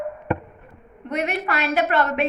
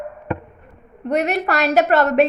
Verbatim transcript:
We will find the probability